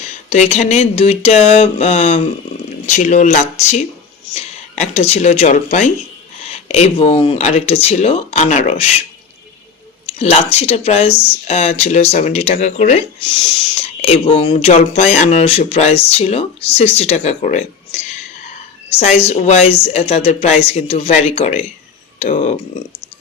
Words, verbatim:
তো এখানে দুইটা ছিল লাচ্ছি, একটা ছিল জলপাই এবং আরেকটা ছিল আনারস। লাচ্ছিটা প্রাইস ছিল সেভেন্টি টাকা করে এবং জলপাই আনারসের প্রাইস ছিল সিক্সটি টাকা করে। সাইজ ওয়াইজ তাদের প্রাইস কিন্তু ভ্যারি করে। তো